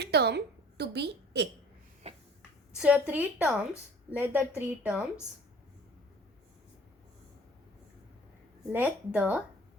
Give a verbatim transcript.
term to be A. So your three terms, let the three terms, let the